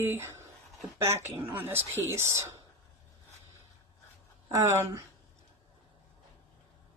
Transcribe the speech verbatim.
the backing on this piece. Um,